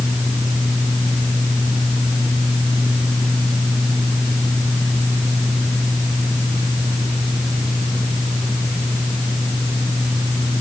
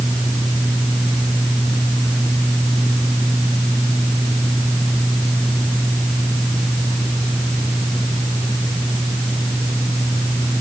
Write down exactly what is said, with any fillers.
(no speech)